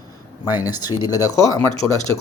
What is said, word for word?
minus three দিলে দেখো আমার চলে আসছে